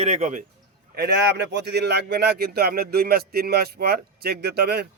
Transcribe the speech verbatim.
Break হবে। এটা আপনার প্রতিদিন লাগবে না, কিন্তু আপনার দুই মাস তিন মাস পর চেক দিতে হবে